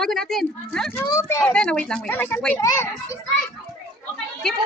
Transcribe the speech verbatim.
Bago natin. Ha? Open. Oh, wait lang, wait. Wait. Keep